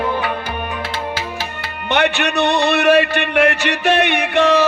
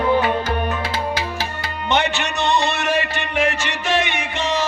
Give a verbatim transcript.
Mecnun et necdeyga